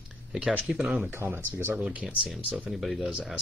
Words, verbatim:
Hey Cash, keep an eye on the comments because I really can't see them, so if anybody does ask